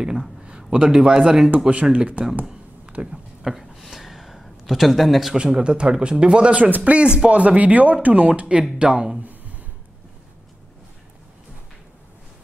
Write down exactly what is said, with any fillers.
ठीक है ना, वो तो डिवाइजर इनटू क्वेश्चन लिखते हैं हम, ठीक है। ओके, तो चलते हैं नेक्स्ट क्वेश्चन करते हैं, third question. Before that students please pause the video to note it down.